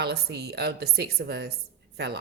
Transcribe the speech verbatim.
policy of the six of us fell off.